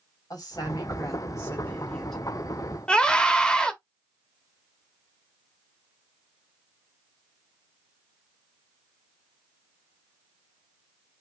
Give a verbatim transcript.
"A sammy-crown," said the Idiot. "Ah!"